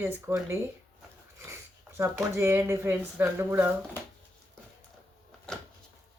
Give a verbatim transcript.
చేసుకోండి, సపోర్ట్ చేయండి ఫ్రెండ్స్ నన్ను కూడా.